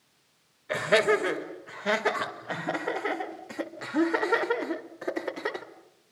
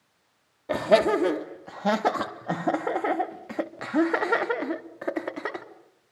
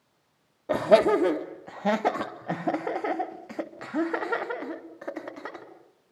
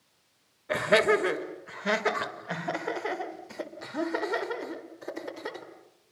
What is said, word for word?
(no speech)